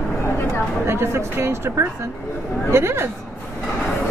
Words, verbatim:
I just exchanged a person. It is.